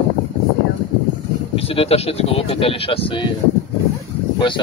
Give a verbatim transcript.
Puis se détacher du groupe, est allé chasser. Ouais, ça